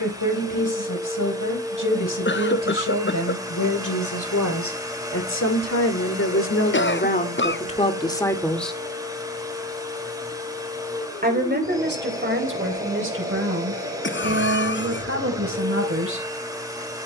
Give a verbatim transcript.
thirty pieces of silver. Judas appeared to show him where Jesus was. At some time when there was no one around but the twelve disciples. I remember Mister Farnsworth and Mister Brown, and probably some others.